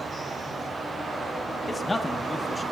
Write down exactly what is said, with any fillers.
It's nothing to go fishing.